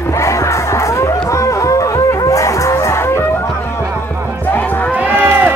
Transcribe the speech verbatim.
(no speech)